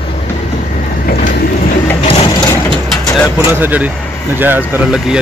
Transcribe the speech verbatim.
ਇਹ ਪੁਲਿਸ है जी नजायज़ करन लगी है